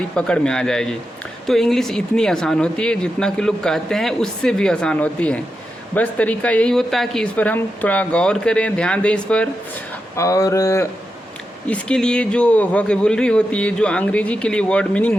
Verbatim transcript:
पकड़ में आ जाएगी। तो इंग्लिश इतनी आसान होती है जितना कि लोग कहते हैं उससे भी आसान होती है। बस तरीका यही होता है कि इस पर हम थोड़ा गौर करें, ध्यान दें इस पर। और इसके लिए जो वोकैबुलरी होती है, जो अंग्रेजी के लिए वर्ड मीनिंग